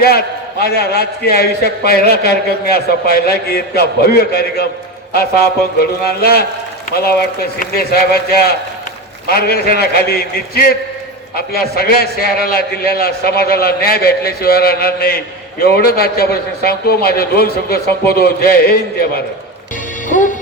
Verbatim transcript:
माझ्या राजकीय आयुष्यात पहिला कार्यक्रम मी असा पाहिला की इतका भव्य कार्यक्रम असा आपण घडून आणला. मला वाटतं शिंदे साहेबांच्या मार्गदर्शनाखाली निश्चित आपल्या सगळ्या शहराला, जिल्ह्याला, समाजाला न्याय भेटल्याशिवाय राहणार नाही. एवढंच आजच्यापासून सांगतो. माझे दोन शब्द संपवतो. जय हिंद, जय भारत.